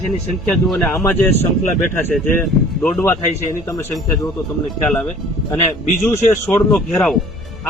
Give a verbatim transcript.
જેની સંખ્યા જુઓ અને આમાં જે શંખલા બેઠા છે, જે દોડવા થાય છે, એની તમે સંખ્યા જુઓ તો તમને ખ્યાલ આવે. અને બીજું છે છોડનો ઘેરાવો.